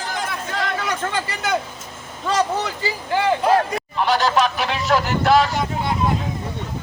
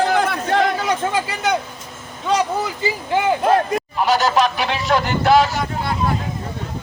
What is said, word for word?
আমাদের প্রার্থী বিশ্বজিৎ দাস